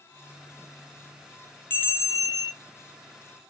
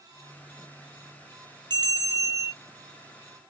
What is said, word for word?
(no speech)